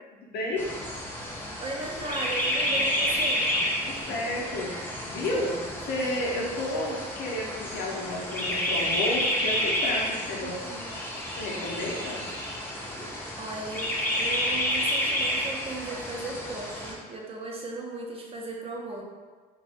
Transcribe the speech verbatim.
Bem? Oi, Natália, tudo bem com você? Certo. Viu? Você, eu tô querendo que ela mora no almoço, que eu nem trago você não tem direito. Olha, eu recentemente eu tô tentando fazer pão. Eu tô gostando muito de fazer pro amor.